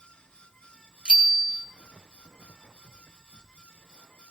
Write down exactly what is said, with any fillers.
(no speech)